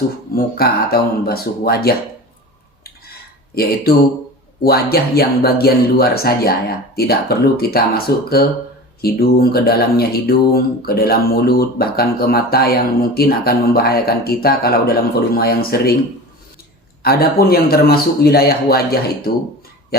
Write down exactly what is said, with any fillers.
muka atau membasuh wajah, yaitu wajah yang bagian luar saja ya, tidak perlu kita masuk ke hidung, ke dalamnya hidung, ke dalam mulut, bahkan ke mata yang mungkin akan membahayakan kita kalau dalam volume yang sering. Adapun yang termasuk wilayah wajah itu ya,